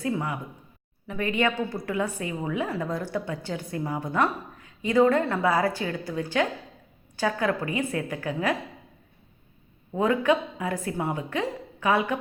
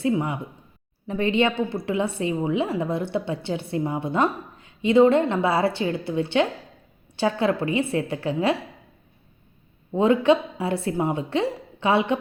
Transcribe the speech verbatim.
பச்சரிசி மாவு. நம்ம இடியாப்பம் புட்டுலாம் செய்வோம்ல, அந்த வறுத்த பச்சரிசி மாவு தான். இதோடு நம்ம அரைச்சி எடுத்து வச்ச சர்க்கரை பொடியும் சேர்த்துக்கங்க. ஒரு கப் அரிசி மாவுக்கு கால் கப்